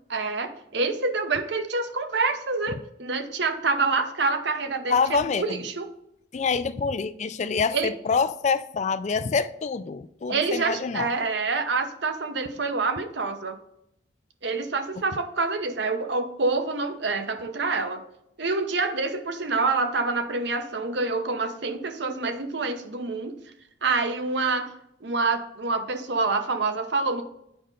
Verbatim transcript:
É, ele se deu bem porque ele tinha as conversas, né? Ele tinha, tava lascado, a carreira dele tava tinha ido pro lixo. Tinha ido pro lixo, ele ia ele... ser processado, ia ser tudo. tudo ele já, é, a situação dele foi lamentosa. Ele só se safou por causa disso. Aí o, o povo não, é, tá contra ela. E um dia desse, por sinal, ela tava na premiação, ganhou como as cem pessoas mais influentes do mundo. Aí uma, uma, uma pessoa lá, famosa, falou...